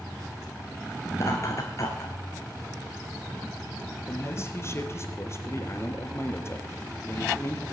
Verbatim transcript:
And hence he shaped his thoughts to the angle of my letter. When it came